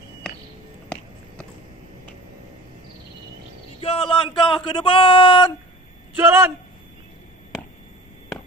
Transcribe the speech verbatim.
Tiga langkah ke depan. Jalan.